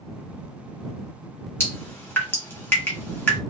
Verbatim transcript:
(no speech)